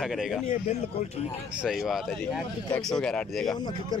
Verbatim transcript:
करेगा। ये बिल्कुल ठीक है, सही बात है जी। टैक्स वगैरह हट जाएगा।